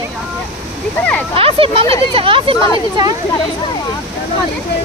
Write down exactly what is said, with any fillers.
Asin, mami tu cak, asin, mami tu cak.